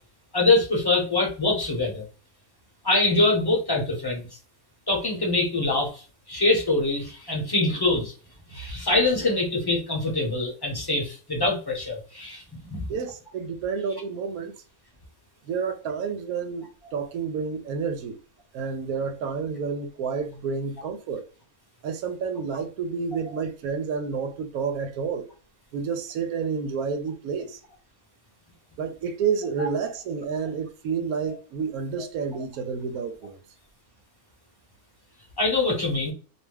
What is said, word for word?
Others prefer quiet walks together. I enjoy both types of friends. Talking can make you laugh, share stories, and feel close. Silence can make you feel comfortable and safe without pressure. Yes, it depends on the moments. There are times when talking bring energy, and there are times when quiet bring comfort. I sometimes like to be with my friends and not to talk at all. We just sit and enjoy the place. Like it is relaxing and it feels like we understand each other without words. I know what you mean.